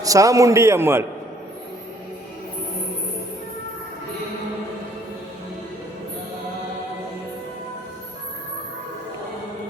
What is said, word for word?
Chamundi Ammal,